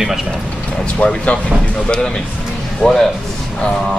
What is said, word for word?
Pretty much, man. That's why we're talking. You know better than me. What else? Uh,